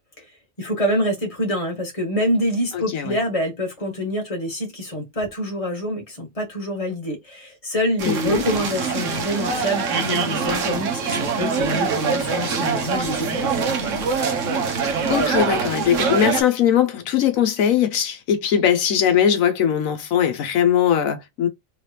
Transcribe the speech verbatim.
Il faut quand même rester prudent, hein, parce que même des listes OK, ouais. populaires, bah, elles peuvent contenir, tu vois, des sites qui sont pas toujours à jour, mais qui sont pas toujours validés. Seules les recommandations vraiment fiables contiennent des spécialistes qui sont eux vraiment basés sur des individus. OK, d'accord. Eh bien, écoute, merci infiniment pour tous tes conseils et puis, bah, si jamais je vois que mon enfant est vraiment, heu,